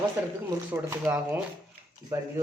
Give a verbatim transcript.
அவசரத்துக்கு முறுக்கு சுடுறதுக்கு ஆகும். இப்போ இது